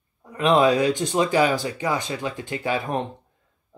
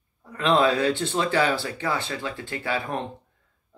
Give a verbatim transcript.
I don't know, I just looked at it and I was like, gosh, I'd like to take that home.